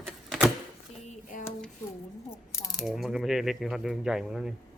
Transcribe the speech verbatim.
ซี แอล ศูนย์ หก สาม โอ้มันก็ไม่ใช่เล็กนี่ครับดูใหญ่เหมือนกันนี่